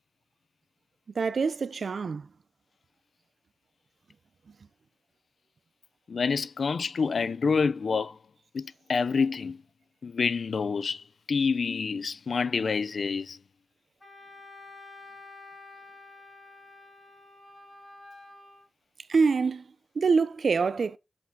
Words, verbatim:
That is the charm. When it comes to Android work with everything Windows, T V, smart devices, And they look chaotic.